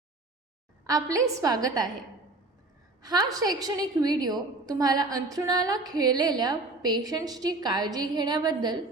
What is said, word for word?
आपले स्वागत आहे। हा शैक्षणिक व्हिडिओ तुम्हाला अंथरुणाला खिळलेल्या पेशंट्सची काळजी घेण्याबद्दल